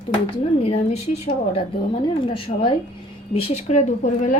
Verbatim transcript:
তোমার জন্য নিরামিষই সব অর্ডার দেবো, মানে আমরা সবাই বিশেষ করে দুপুরবেলা